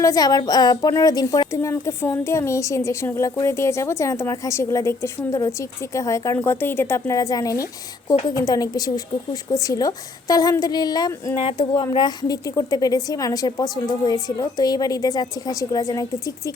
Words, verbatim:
বললো যে আবার পনেরো দিন পরে তুমি আমাকে ফোন দিয়ে আমি এই ইনজেকশনগুলো করে দিয়ে যাবো যেন তোমার খাসিগুলো দেখতে সুন্দর ও চিকচিকে হয়। কারণ গত ঈদে তো আপনারা জানেনই কোকো কিন্তু অনেক বেশি উস্কো খুস্কো ছিল। তো আলহামদুলিল্লাহ তবুও আমরা বিক্রি করতে পেরেছি, মানুষের পছন্দ হয়েছিল। তো এইবার ঈদে চাচ্ছি খাসিগুলো যেন একটু চিকচিক